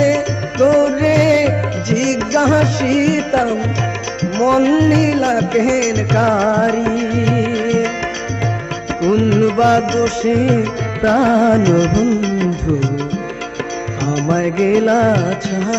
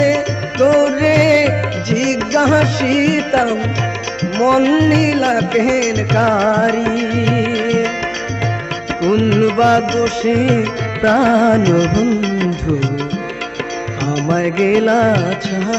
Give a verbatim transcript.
তোরে জিজ্ঞাসিতাম মন নীলা কেন কারি কোনবা দোষে প্রাণ বন্ধু আমায় গেলা